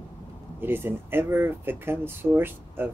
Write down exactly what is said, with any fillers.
It is an ever-fecund source of